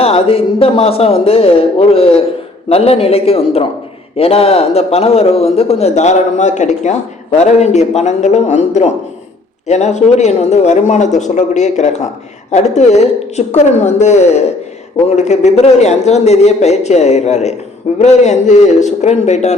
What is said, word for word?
அது இந்த மாதம் வந்து ஒரு நல்ல நிலைக்கு வந்துடும். ஏன்னா அந்த பண வரவு வந்து கொஞ்சம் தாராளமாக கிடைக்கும், வர வேண்டிய பணங்களும் வந்துடும். ஏன்னா சூரியன் வந்து வருமானத்தை சொல்லக்கூடிய கிரகம். அடுத்து சுக்கிரன் வந்து உங்களுக்கு பிப்ரவரி அஞ்சாம் தேதியே பயிற்சி ஆகிடுறாரு. பிப்ரவரி அஞ்சு சுக்கிரன் போயிட்டா